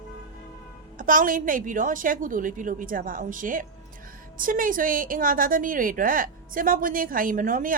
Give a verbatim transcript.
အပေါင်းလေးနှိပ်ပြီးတော့ share ကုသိုလ်လေးပြုလုပ်ပေးကြပါအောင်ရှင်ချစ်မိတ်ဆွေအင်္ဂါသားသမီးတွေအတွက်စေမပွင့်တင်ခိုင်မနှောမရ